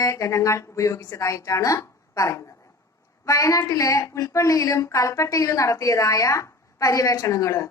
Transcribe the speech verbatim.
ജനങ്ങൾ ഉപയോഗിച്ചതായിട്ടാണ് പറയുന്നത്. വയനാട്ടിലെ പുൽപ്പള്ളിയിലും കൽപ്പറ്റയിലും നടത്തിയതായ പര്യവേഷണങ്ങള്